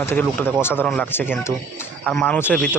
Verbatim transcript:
থেকে লুকটা দেখো, অসাধারণ লাগছে কিন্তু। আর মানুষের ভিতর